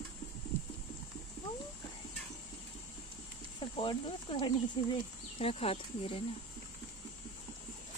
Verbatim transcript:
Support दो उसको, नीचे से रखा तो गिरे ना।